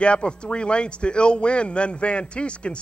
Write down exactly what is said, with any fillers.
Gap of three lengths to Ill Wind, then Van Teeskin